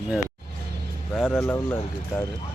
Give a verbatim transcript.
வேற லெவலில் இருக்குது காரு.